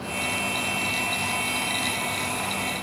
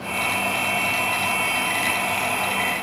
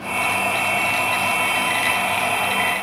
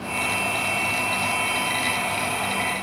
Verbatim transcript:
(no speech)